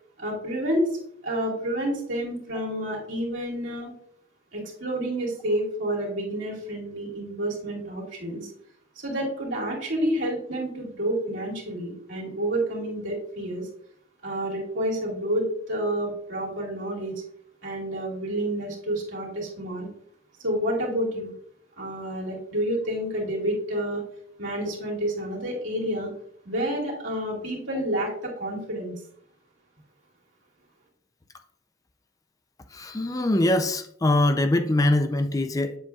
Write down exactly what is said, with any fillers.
uh, prevents uh, prevents them from uh, even uh, exploring a safe or a beginner friendly investment options, so that could actually help them to grow financially. And overcoming that fears uh, requires a both uh, proper knowledge and uh, willingness to start a small. So what about you? Uh, like, do you think a debit uh, management is another area where uh, people lack the confidence? Hmm, yes, uh, debit management is a